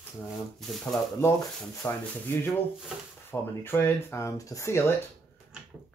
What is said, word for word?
Um, you can pull out the log and sign it as usual, perform any trades, and to seal it,